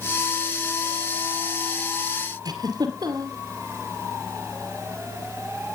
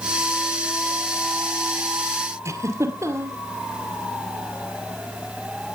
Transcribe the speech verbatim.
(no speech)